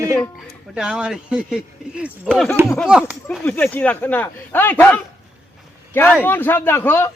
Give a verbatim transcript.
ওটা আমার বুঝে কি রাখো না। এই থাম, কেমন সব দেখো।